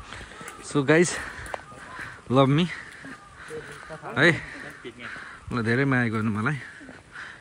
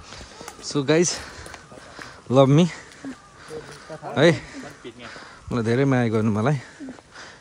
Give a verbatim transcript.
So guys लभ मी है, मलाई धेरै माया गर्नु मलाई।